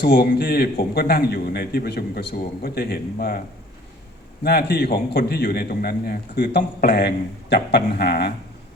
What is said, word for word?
กระทรวงที่ผมก็นั่งอยู่ในที่ประชุมกระทรวงก็จะเห็นว่าหน้าที่ของคนที่อยู่ในตรงนั้นเนี่ยคือต้องแปลงจากปัญหา